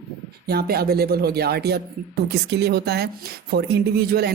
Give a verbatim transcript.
यहाँ पे अवेलेबल हो गया। आर टी आर टू किसके लिए होता है? For individual